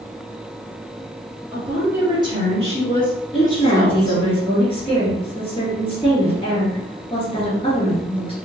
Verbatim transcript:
Upon their return, she was Each man takes over his own experience in a certain state of error, whilst that of other animals